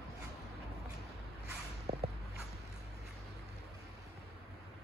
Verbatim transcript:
(no speech)